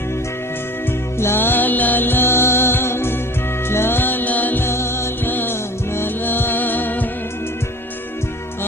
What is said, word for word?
La la la, la la la.